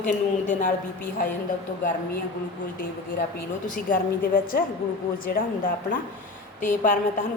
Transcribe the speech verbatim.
ਕਿ ਨੂਣ ਦੇ ਨਾਲ ਬੀਪੀ ਹਾਈ ਹੁੰਦਾ, ਉਤੋਂ ਗਰਮੀ ਆ, ਗਲੂਕੋਜ਼ ਡੇ ਵਗੈਰਾ ਪੀ ਲਓ ਤੁਸੀਂ ਗਰਮੀ ਦੇ ਵਿੱਚ ਗਲੂਕੋਜ਼ ਜਿਹੜਾ ਹੁੰਦਾ ਆਪਣਾ। ਤੇ ਪਰ ਮੈਂ ਤੁਹਾਨੂੰ